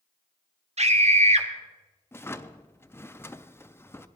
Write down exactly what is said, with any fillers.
(no speech)